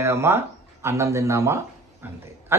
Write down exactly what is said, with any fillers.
అన్నం తిన్నామా అంతే.